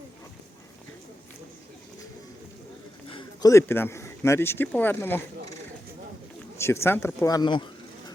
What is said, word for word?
Куди підемо? На річки повернемо? Чи в центр повернемо?